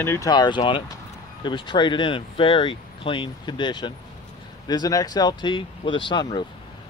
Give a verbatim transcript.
New tires on it. It was traded in in very clean condition. It is an X L T with a sunroof.